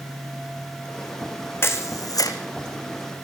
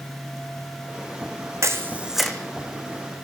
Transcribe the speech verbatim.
(no speech)